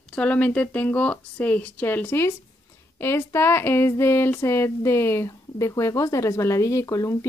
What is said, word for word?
Solamente tengo seis Chelseas. Esta es del set de, de juegos de resbaladilla y columpio.